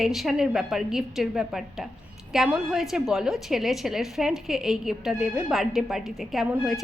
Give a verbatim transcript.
টেনশনের ব্যাপার গিফটের ব্যাপারটা। কেমন হয়েছে বলো, ছেলে ছেলের ফ্রেন্ডকে এই গিফটটা দেবে বার্থডে পার্টিতে, কেমন হয়েছে